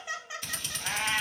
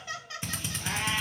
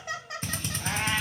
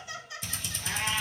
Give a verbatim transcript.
(no speech)